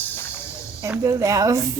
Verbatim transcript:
and build a house.